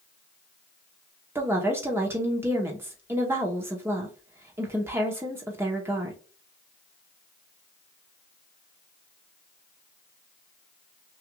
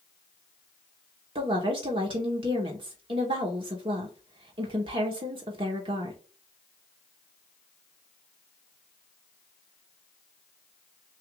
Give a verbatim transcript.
The lovers delight in endearments, in avowals of love, in comparisons of their regard.